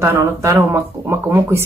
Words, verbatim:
no notare ma, ma comunque